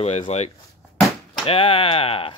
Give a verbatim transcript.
Anyways, like, yeah.